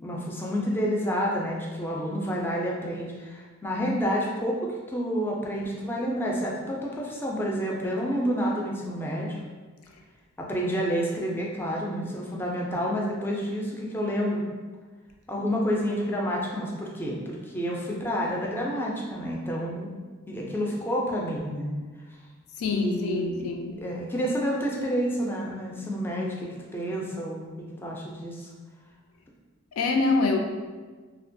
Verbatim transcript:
uma função muito idealizada, né, de que o aluno vai lá e ele aprende. Na realidade, pouco que tu aprende, tu vai lembrar, exceto para a tua profissão, por exemplo. Eu não lembro nada do ensino médio, aprendi a ler e escrever, claro, no ensino fundamental, mas depois disso, o que, que eu lembro? Alguma coisinha de gramática, mas por quê? Porque eu fui para a área da gramática, né, então aquilo ficou para mim, né? Sim, sim, sim. É, queria saber a tua experiência, né, no ensino médio, o que, que tu pensa, o que, que tu acha disso? É, não, eu